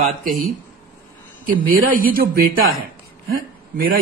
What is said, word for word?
बात कही कि मेरा ये जो बेटा है, है मेरा